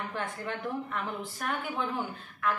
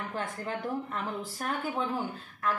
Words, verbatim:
को आशीर्वाद दूँ आमर उत्साह के बढ़ाऊँ।